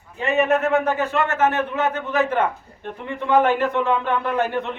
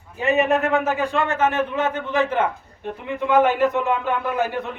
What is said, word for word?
এই এলাতে বান্দাকে সব এখানে জুড়াতে বুঝাইতরা যে তুমি তোমার লাইনে চলো আমরা আমরা লাইনে চলি